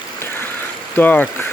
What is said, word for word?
Так,